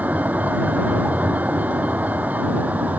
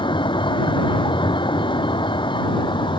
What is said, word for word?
(no speech)